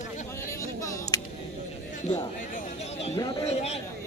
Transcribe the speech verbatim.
Ya.